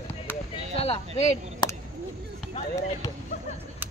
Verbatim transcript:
चला रेड